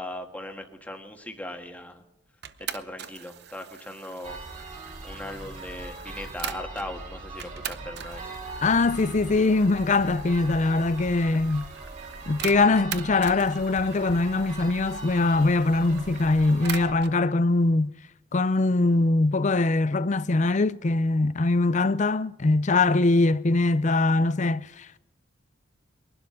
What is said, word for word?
a ponerme a escuchar música y a estar tranquilo. Estaba escuchando un álbum de Spinetta, Art Out, no sé si lo escuchaste alguna vez. Ah, sí, sí, sí, me encanta Spinetta, la verdad que... Qué ganas de escuchar. Ahora seguramente cuando vengan mis amigos voy a, voy a poner música y, y voy a arrancar con un, con un poco de rock nacional que a mí me encanta. Eh, Charlie, Spinetta, no sé.